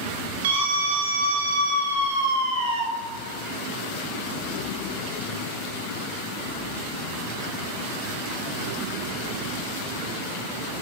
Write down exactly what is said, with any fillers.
(no speech)